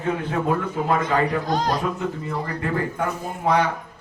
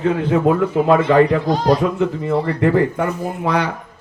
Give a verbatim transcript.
একজন এসে বললো তোমার গাড়িটা খুব পছন্দ, তুমি আমাকে দেবে। তার মন মায়া